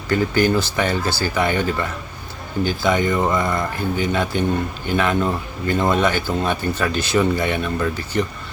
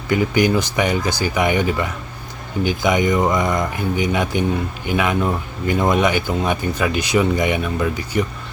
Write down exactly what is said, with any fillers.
Filipino style kasi tayo, di ba? Hindi tayo, uh, hindi natin inaano, winawala itong ating tradisyon gaya ng barbecue.